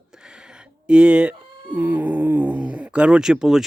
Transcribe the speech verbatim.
И, короче, получается.